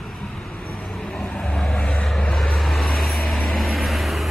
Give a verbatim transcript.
(no speech)